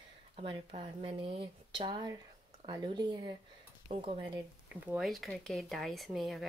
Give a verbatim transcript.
हमारे पास मैंने चार आलू लिए हैं, उनको मैंने बॉईल करके डाइस में अगर